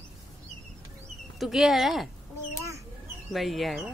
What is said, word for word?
तू क्या है? भैया है।